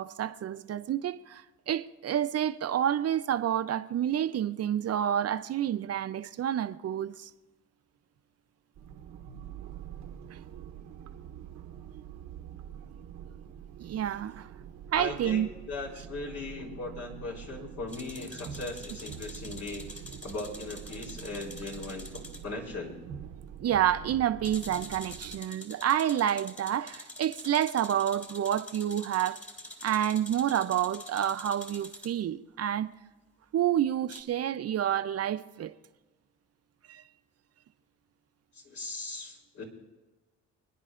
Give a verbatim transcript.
of success, doesn't it? It is it always about accumulating things or achieving grand external goals? Yeah, I I think think that's really important question. For me, success is increasingly about inner peace and genuine co- connection. yeah, inner peace and connections. I like that. It's less about what you have and more about uh, how you feel and who you share your life with. S-